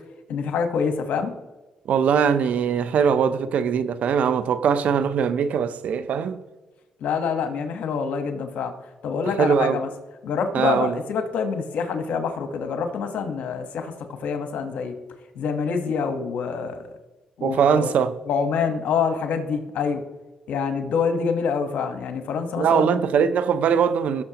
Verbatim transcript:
ان في حاجه كويسه، فاهم؟ والله يعني حلوة برضه، فكرة جديدة فاهم. انا متوقعش ان احنا نروح لامريكا، بس ايه فاهم. لا لا لا، ميامي حلوه والله جدا فعلا. طب اقول لك على حلوة حاجه، اوي. مثلا جربت اه بقى، اقول. سيبك طيب من السياحه اللي فيها بحر وكده، جربت مثلا السياحه الثقافيه مثلا زي زي ماليزيا و... و... وفرنسا. وعمان؟ اه الحاجات دي ايوه. يعني الدول دي جميله قوي فعلا، يعني فرنسا لا والله، مثلا. انت خليتني اخد بالي برضه من